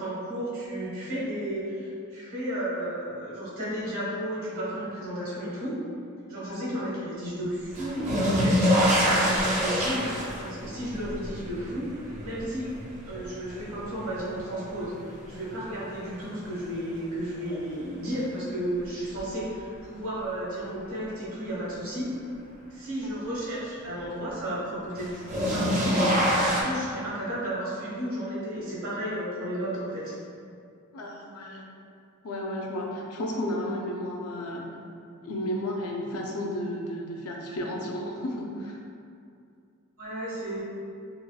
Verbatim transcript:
en cours, tu tu fais des tu fais, heu, genre tu as des diapos et tu dois faire une présentation et tout. Genre je sais qu'il y en a qui rédigent de fou et en vrai, parce que si je le rédige de fou, même si, heu, je je fais comme toi, on va dire on transpose, je vais pas regarder du tout ce que je vais que je vais dire parce que je suis censée pouvoir, heu, dire mon texte et tout, il y a pas de souci. Si je recherche à l'endroit, ça va me prendre peut-être du temps, ça va me prendre du coup, je serai incapable d'avoir suivi où j'en étais et c'est pareil, heu, pour les notes, en fait. Ouais, ouais. Ouais, ouais, je vois. Je pense qu'on a vraiment une mémoire, heu, une mémoire et une façon de de de faire différente sûrement. Ouais, c'est